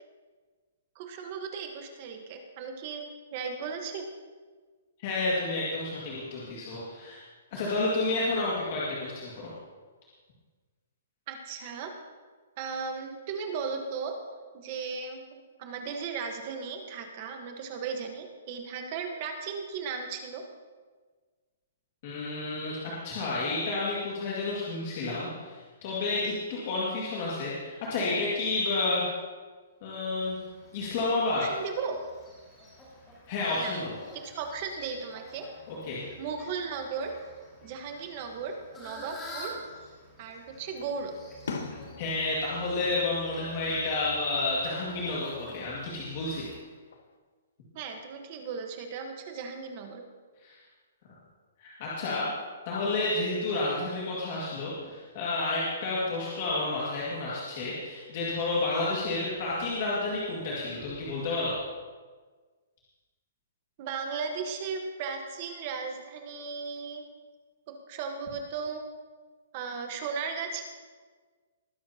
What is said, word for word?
খুব সম্ভবত একুশ তারিখে। আমি কি রাইট বলেছি? হ্যাঁ, তুমি একদম সঠিক উত্তর দিছো। আচ্ছা, তাহলে তুমি এখন আমাকে কয়েকটা কোশ্চেন করো। আচ্ছা, আম, তুমি বলো তো যে আমাদের যে রাজধানী ঢাকা, আমরা তো সবাই জানি, এই ঢাকার প্রাচীন কি নাম ছিল? উম আচ্ছা, এইটা আমি কোথায় যেন শুনছিলাম, তবে একটু কনফিউশন আছে। আচ্ছা, এটা কি আহ, আহ, ইসলামাবাদ? অপশন দিব? হ্যাঁ, না, অপশন দাও। কিছু অপশন দেই তোমাকে। ওকে। মুঘলনগর, জাহাঙ্গীরনগর, নবাবপুর, আর হচ্ছে গৌড়। হ্যাঁ, তাহলে আমার মনে হয় এটা আহ, জাহাঙ্গীরনগর হবে। আমি কি ঠিক বলছি? হ্যাঁ, তুমি ঠিক বলেছো, এটা হচ্ছে জাহাঙ্গীরনগর। আচ্ছা, তাহলে যেহেতু রাজধানীর কথা আসলো, আহ, আরেকটা প্রশ্ন আমার মাথায় এখন আসছে, যে ধরো বাংলাদেশের প্রাচীন রাজধানী কোনটা ছিল, তুমি কি বলতে পারো? বাংলাদেশের প্রাচীন রাজধানী খুব সম্ভবত আহ সোনারগাছি।